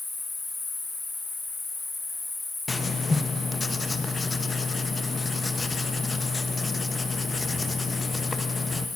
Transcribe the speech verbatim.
(no speech)